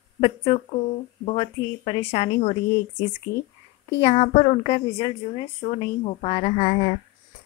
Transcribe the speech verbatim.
बच्चों को बहुत ही परेशानी हो रही है एक चीज़ की कि यहाँ पर उनका रिज़ल्ट जो है शो नहीं हो पा रहा है।